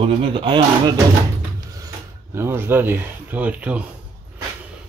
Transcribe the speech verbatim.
A ja ne dadi. Ne može dadi. To je to.